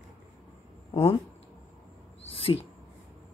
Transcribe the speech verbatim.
on C.